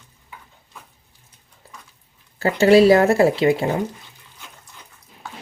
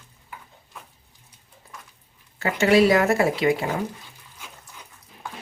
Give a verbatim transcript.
കട്ടകളില്ലാതെ കലക്കി വെക്കണം.